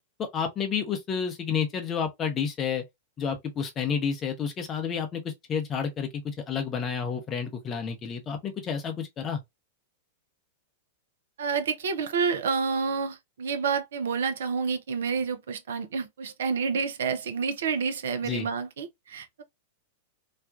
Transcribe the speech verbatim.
तो आपने भी उस सिग्नेचर जो आपका डिश है, जो आपकी पुश्तैनी डिश है, तो उसके साथ भी आपने कुछ छेड़-छाड़ करके कुछ अलग बनाया हो फ्रेंड को खिलाने के लिए, तो आपने कुछ ऐसा कुछ करा? अ, देखिए बिल्कुल अ, ये बात मैं बोलना चाहूँगी कि मेरी जो पुश्तान पुश्तैनी डिश है, सिग्नेचर डिश है मेरी जी। माँ की,